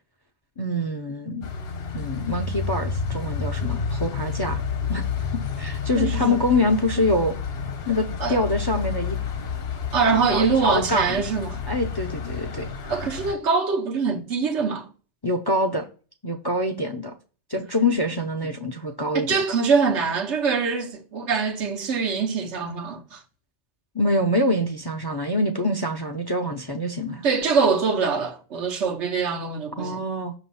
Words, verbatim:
嗯嗯，monkey bars 中文叫什么？猴爬架，就是他们公园不是有那个吊在上面的一啊，然后一路往前是吗？哎，对对对对对，啊，可是那高度不是很低的吗？有高的，有高一点的，就中学生的那种就会高哎，一点。这可是很难，这个是我感觉仅次于引体向上。没有没有引体向上的，因为你不用向上，你只要往前就行了呀。对，这个我做不了的，我的手臂力量根本就不行。哦，